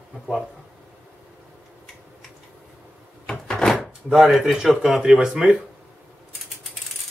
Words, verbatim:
накладка. Далее трещотка на три восьмых.